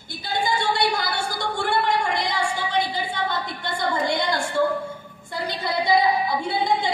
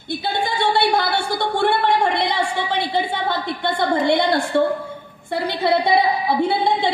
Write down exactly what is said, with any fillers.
इकडचा जो काही भाग असतो तो पूर्णपणे भरलेला असतो, पण इकडचा भाग तितकासा भरलेला नसतो. सर मी खरं तर अभिनंदन